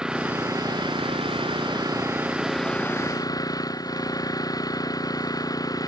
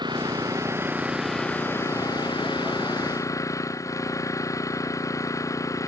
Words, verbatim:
(no speech)